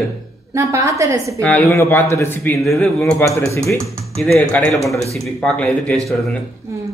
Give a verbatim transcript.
நான் பார்த்த ரெசிபி. இவங்க பார்த்த ரெசிபி இந்த இது, இவங்க பார்த்த ரெசிபி இது, கடையில பண்ற ரெசிபி. பார்க்கலாம் எது டேஸ்ட் வருதுன்னு.